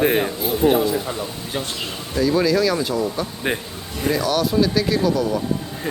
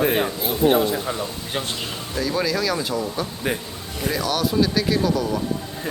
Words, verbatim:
아니야, 네. 이거 위장색 하려고. 위장시키려고. 야, 이번에 형이 한번 잡아볼까? 네. 그래. 아, 손에 땡긴 거 봐봐.